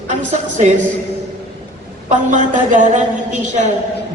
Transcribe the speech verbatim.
Ang success, pangmatagalan, hindi siya